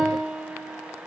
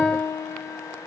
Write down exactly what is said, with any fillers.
(no speech)